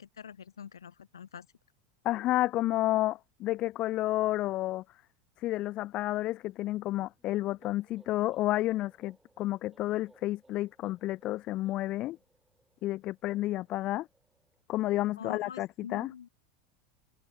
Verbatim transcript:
qué te refieres con que no fue tan fácil? Ajá, como de qué color o sí, de los apagadores que tienen como el botoncito o hay unos que como que todo el faceplate completo se mueve y de que prende y apaga, como digamos toda la Oh, cajita. sí.